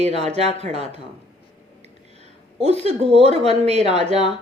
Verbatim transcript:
राजा खड़ा था। उस घोर वन में राजा